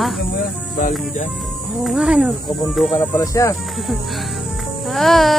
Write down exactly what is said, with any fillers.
Tingnan mo yan, bali mo dyan. Oo nga, no? Kabundukan na pala siya. Ah.